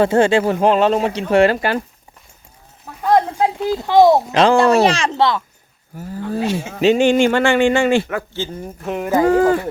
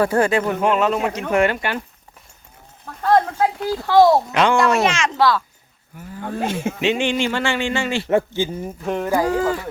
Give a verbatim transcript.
เธอได้ผลห้องเราลงมากินเพลินน้ำกันมาเธอมันเป็นพี่โพงเจ้าพยานบอกนี่นี่นี่มานั่งนี่นั่งนี่แล้วกินเพลินได้